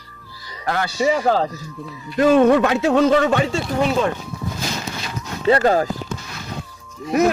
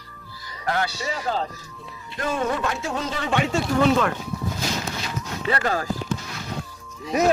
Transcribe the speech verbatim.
আকাশ আকাশ ওর বাড়িতে ফোন কর, বাড়িতে একটু ফোন কর। আকাশ